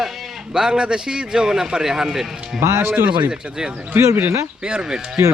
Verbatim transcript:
বাংলাদেশি যমুনা পারে hundred Bangladeshi pure beat না pure beat